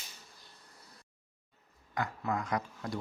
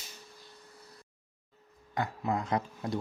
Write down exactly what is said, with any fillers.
อ่ะมาครับมาดู